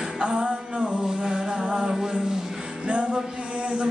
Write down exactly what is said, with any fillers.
I know that I will never be the